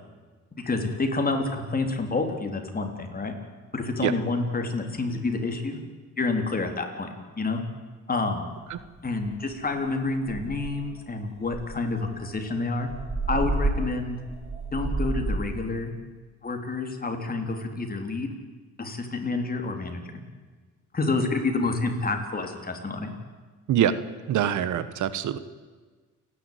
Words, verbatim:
Because if they come out with complaints from both of you, that's one thing, right? But if it's only yep. one person that seems to be the issue, you're in the clear at that point, you know? Um, okay. And just try remembering their names and what kind of a position they are. I would recommend don't go to the regular workers. I would try and go for either lead, assistant manager, or manager. Because those are going to be the most impactful as a testimony. Yeah, the higher ups, absolutely.